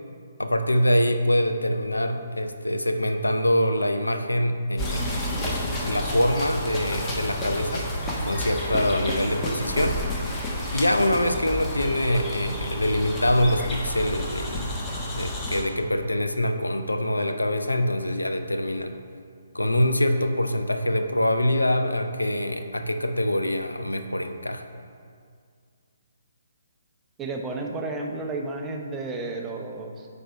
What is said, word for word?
A partir de ahí puedes determinar, este, segmentando la imagen en mejor este, para la visualización. Y ya una vez que uno tiene determinados los píxeles que, que pertenecen al contorno de la cabeza, entonces ya determina con un cierto porcentaje de probabilidad a qué, a qué categoría mejor encaja. Y le ponen, por ejemplo, la imagen de los